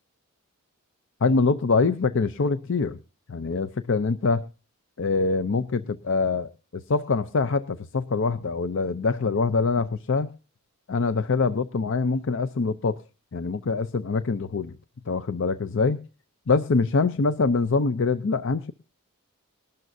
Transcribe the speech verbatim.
حجم اللوت ضعيف لكن الشغل كتير. يعني هي الفكره ان انت آه، ممكن تبقى الصفقه نفسها، حتى في الصفقه الواحده او الدخله الواحده اللي انا اخشها، انا داخلها بلوت معين، ممكن اقسم لوتاتي، يعني ممكن اقسم اماكن دخولي. انت واخد بالك ازاي؟ بس مش همشي مثلا بنظام الجريد، لا همشي